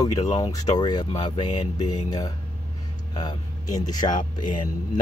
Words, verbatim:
I'll get a long story of my van being uh, uh, in the shop and